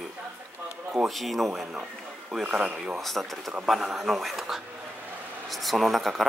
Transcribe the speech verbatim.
コーヒー農園の上からの様子だったりとか、バナナ農園とか、その中から